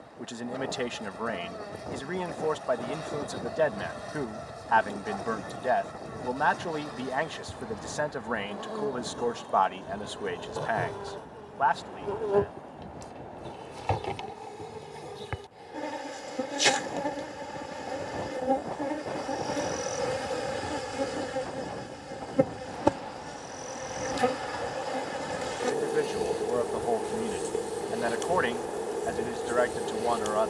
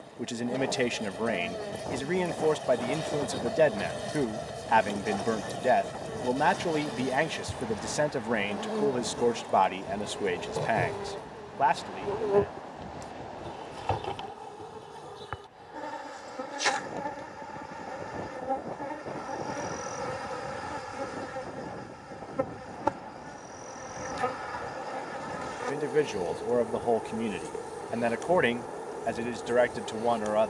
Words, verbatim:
which is an imitation of rain, is reinforced by the influence of the dead man, who, having been burnt to death, will naturally be anxious for the descent of rain to cool his scorched body and assuage his pangs. Lastly, individual or of the whole community, and that according as it is directed to one or other,